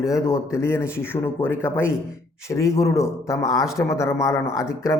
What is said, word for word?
లేదో తెలియని శిష్యుని కోరికపై శ్రీగురుడు తమ ఆశ్రమ ధర్మాలను అతిక్రమి